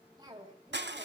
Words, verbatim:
No.